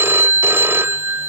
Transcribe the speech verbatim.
(no speech)